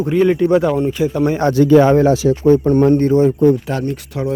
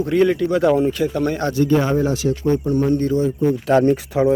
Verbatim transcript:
Reality બતાવવાનું છે. તમે આ જગ્યાએ આવેલા છે, કોઈ પણ મંદિર હોય, કોઈ ધાર્મિક સ્થળ હોય,